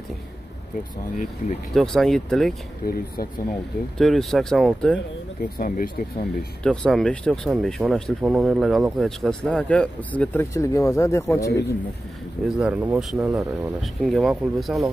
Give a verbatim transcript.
to'qson yettilik. to'qson yettilik. to'rt yuz sakson olti. to'rt yuz sakson olti. to'qson besh to'qson besh. to'qson besh to'qson besh. Mana shu telefon nomerlarga aloqaga chiqasizlar. Aka, sizga tirikchilik emas, dehqonchilik. O'zlarining mashinalari. Mana shu kimga ma'qul bo'lsa aloqa